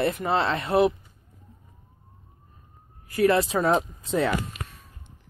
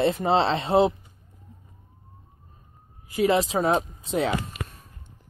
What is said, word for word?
If not, I hope she does turn up. So yeah.